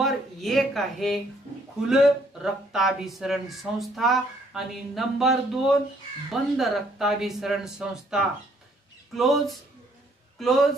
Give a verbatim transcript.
Number एक आहे खुलं रक्ताभिसरण संस्था आणि नंबर दोन बंद रक्ताभिसरण संस्था. Close close